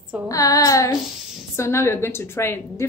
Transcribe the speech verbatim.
So uh, so now we are going to try different